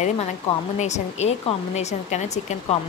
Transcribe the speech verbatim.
అనేది మనకు కాంబినేషన్ ఏ కాంబినేషన్ కైనా చికెన్ కాంబినేషన్